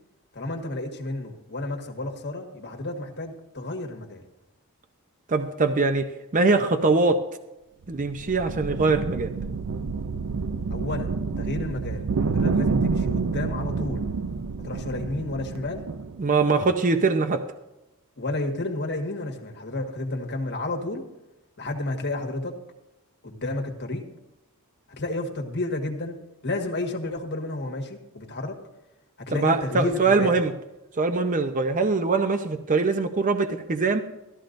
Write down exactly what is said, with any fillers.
طالما انت ما لقيتش منه ولا مكسب ولا خساره، يبقى حضرتك محتاج تغير المجال. طب طب يعني ما هي الخطوات اللي يمشيها عشان يغير المجال؟ اولا تغيير المجال، حضرتك لازم تمشي قدام على طول، ما تروحش ولا يمين ولا شمال، ما ما اخدش يوتيرن حتى، ولا يوترن ولا يمين ولا شمال. حضرتك هتفضل مكمل على طول لحد ما هتلاقي حضرتك قدامك الطريق، هتلاقي يافطه كبيره جدا لازم اي شاب ياخد باله منها وهو ماشي وبيتحرك. طب هتلاقي ه- تغيير طب في سؤال الحياه. مهم، سؤال مهم للغايه، هل وانا ماشي في الطريق لازم اكون رابط الحزام